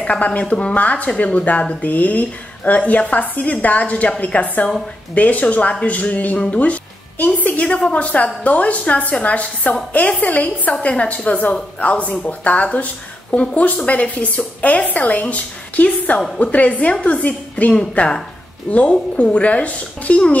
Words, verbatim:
acabamento mate aveludado dele uh, e a facilidade de aplicação deixa os lábios lindos. Em seguida eu vou mostrar dois nacionais que são excelentes alternativas ao, aos importados, com custo-benefício excelente, que são o trezentos e trinta Loucuras, quinhentos